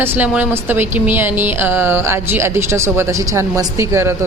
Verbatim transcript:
असल्यामुळे मस्तपैकी मी आणि आजी अधिष्ठासोबत अशी छान मस्ती करत होतो.